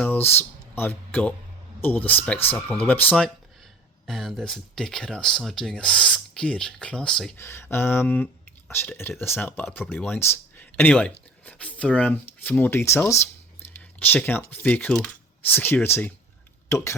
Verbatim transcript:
I've got all the specs up on the website, and there's a dickhead outside doing a skid. Classy. Um, I should edit this out, but I probably won't. Anyway, for um, for more details, check out vehicle security dot co.